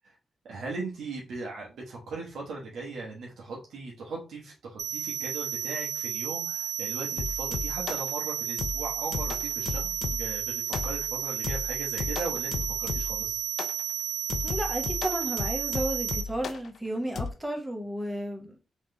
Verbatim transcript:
هل أنتِ بع بتفكّري الفترة اللي جاية إنِّك تحطّي تحطّي ف تحطّيه في الجدول بتاعِك في اليوم، الوقت اللي أنتِ فاضية فيه حتى لو مرّة في الأسبوع أو مرّتين في الشهر، ج بتفكّري الفترة اللي جاية في حاجة زي كده والّا أنتِ ما فكّرتيش خالص؟ لأ، أكيد طبعًا هابقى عايزة أزوّد الجيتار في يومي أكتر، و